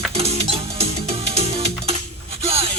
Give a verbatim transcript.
Right.